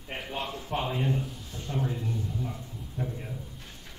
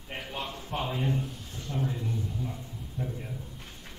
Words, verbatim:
that block was probably in for some reason. I'm not going to get it.